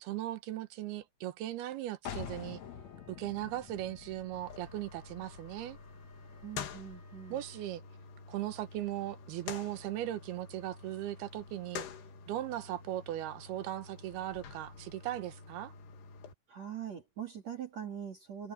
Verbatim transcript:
その気持ちに余計な意味をつけずに受け流す練習も役に立ちますね。うんうんうん。もし、この先も自分を責める気持ちが続いた時に、どんなサポートや相談先があるか知りたいですか？はい。もし誰かに相談